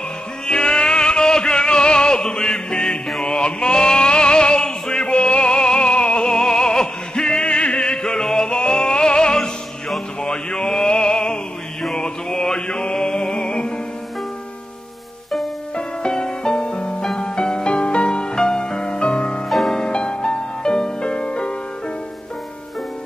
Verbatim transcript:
Ненаглядный меня называла, и клялась я твоя, я твоя.